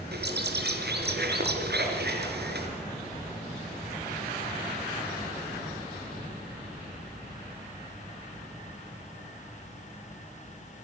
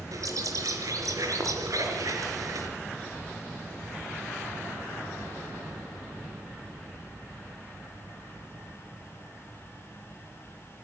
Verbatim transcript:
(no speech)